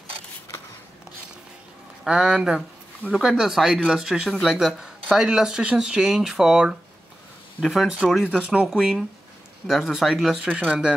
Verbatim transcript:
And uh, look at the side illustrations. Like the side illustrations change for different stories. The Snow Queen, that's the side illustration, and then